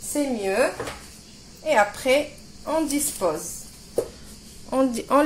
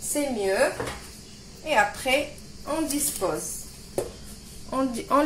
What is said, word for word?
c'est mieux. Et après, on dispose. On, on